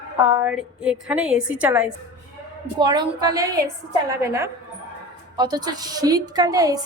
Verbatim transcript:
আর এখানে এসি চালাই, গরমকালে এসি চালাবে না, অথচ শীতকালে এসি